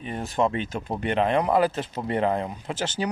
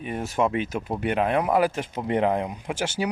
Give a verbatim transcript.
słabiej to pobierają, ale też pobierają. Chociaż nie